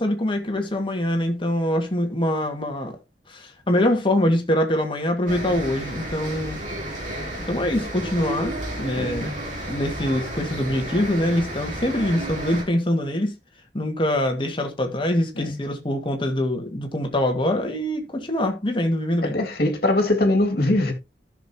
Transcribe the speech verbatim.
sabe como é que vai ser o amanhã, né? Então, eu acho muito uma, uma... a melhor forma de esperar pelo amanhã é aproveitar o hoje. Então, então é isso, continuar, né, nesses, com esses objetivos, né? Listando, sempre listando eles, pensando neles, nunca deixá-los para trás, esquecê-los por conta do, do como tal agora e continuar vivendo, vivendo É bem. perfeito para você também não viver.